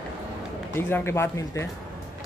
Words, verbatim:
Exam के बाद मिलते हैं।